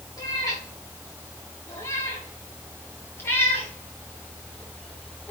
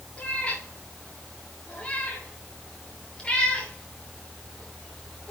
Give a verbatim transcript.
(no speech)